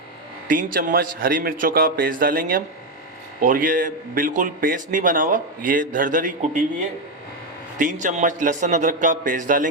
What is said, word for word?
तीन चम्मच हरी मिर्चों का पेस्ट डालेंगे हम, और ये बिल्कुल पेस्ट नहीं बना हुआ, ये दरदरी कुटी हुई है। तीन चम्मच लहसुन अदरक का पेस्ट डालेंगे।